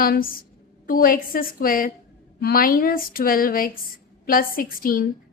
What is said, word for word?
comes two x square minus twelve x plus sixteen